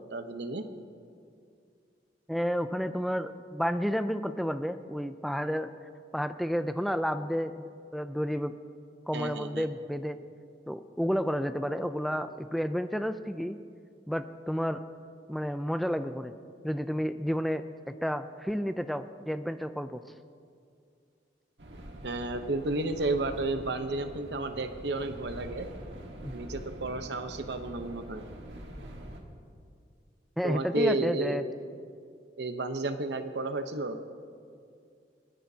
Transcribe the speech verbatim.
দার্জিলিং এ? হ্যাঁ, ওখানে তোমার বানজি জাম্পিং করতে পারবে। ওই পাহাড়ের পাহাড় থেকে দেখো না লাফ দিয়ে আহ, দড়ি বে- হ্যাঁ কোমরের হ্যাঁ মধ্যে হ্যাঁ বেঁধে, তো ওগুলা করা যেতে পারে। ওগুলা একটু অ্যাডভেঞ্চারাস ঠিকই, বাট তোমার মানে মজা লাগবে করে, যদি তুমি জীবনে একটা ফিল নিতে চাও যে অ্যাডভেঞ্চার করবো। হ্যাঁ, কিন্তু নিতে চাই, বাট ওই বানজি জাম্পিং আমার দেখতে অনেক ভয় লাগে। নিচে তো করার সাহসই পাবো না মনে হয়। হ্যাঁ, তোমার এটা কি ঠিক এই আছে যে যে এই বানজি জাম্পিং আগে করা হয়েছিল?